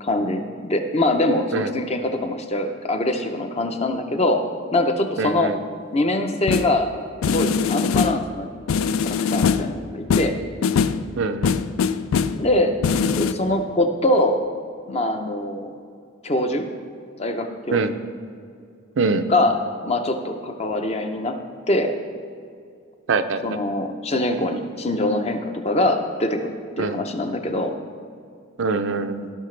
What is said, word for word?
感じで、まあでもそう普通に喧嘩とかもしちゃうアグレッシブな感じなんだけど、なんかちょっとその二面性がすごいアンバランスなキャラクターみたいなのがいて、うん、でその子と、まあ、あの教授大学教授が、うん、まあ、ちょっと関わり合いになって、はいはいはい、その主人公に心情の変化とかが出てくるっていう話なんだけど、うんうん